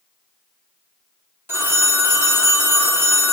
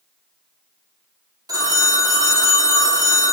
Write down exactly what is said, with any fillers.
(no speech)